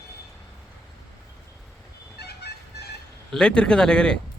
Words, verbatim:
लय तिरकं झाले का रे?